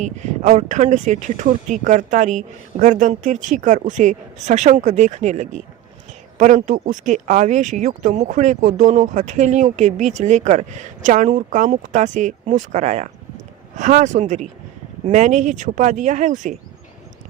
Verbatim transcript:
और ठंड से ठिठुरती करतारी गर्दन तिरछी कर उसे सशंक देखने लगी, परंतु उसके आवेश युक्त मुखड़े को दोनों हथेलियों के बीच लेकर चाणूर कामुकता से मुस्कराया। हाँ सुंदरी, मैंने ही छुपा दिया है उसे।